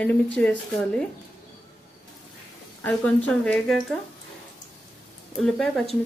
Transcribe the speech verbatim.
ఎండుమిర్చి వేసుకోవాలి. అవి కొంచెం వేగాక ఉల్లిపాయ పచ్చిమిర్చి